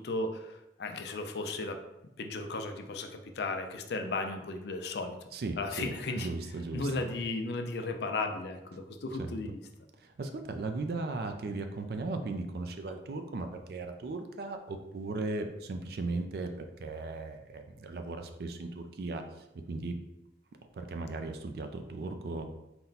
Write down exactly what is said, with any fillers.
anche se lo fosse la peggior cosa che ti possa capitare, che stai al bagno un po' di più del solito, sì, alla fine, quindi giusto, giusto. Nulla, di, nulla di irreparabile, ecco, da questo punto certo. di vista. Ascolta, la guida che vi accompagnava quindi conosceva il turco, ma perché era turca oppure semplicemente perché lavora spesso in Turchia e quindi perché magari ha studiato turco?